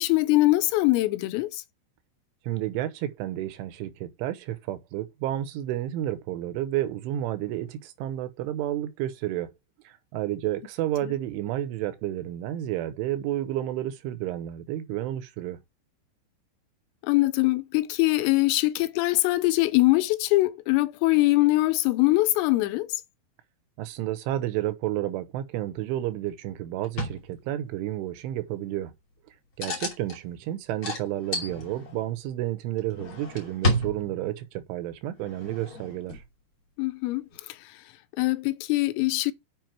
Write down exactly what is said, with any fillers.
Değişmediğini nasıl anlayabiliriz? Şimdi gerçekten değişen şirketler şeffaflık, bağımsız denetim raporları ve uzun vadeli etik standartlara bağlılık gösteriyor. Ayrıca kısa Peki. vadeli imaj düzeltmelerinden ziyade bu uygulamaları sürdürenler de güven oluşturuyor. Anladım. Peki, eee, şirketler sadece imaj için rapor yayımlıyorsa bunu nasıl anlarız? Aslında sadece raporlara bakmak yanıltıcı olabilir, çünkü bazı şirketler greenwashing yapabiliyor. Gerçek dönüşüm için sendikalarla diyalog, bağımsız denetimleri hızlı çözüm ve sorunları açıkça paylaşmak önemli göstergeler. Hı hı. Eee, peki, iii,